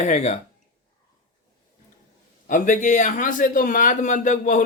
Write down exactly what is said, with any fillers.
रहेगा। अब देखिए यहाँ से तो माद मध्यक बहुल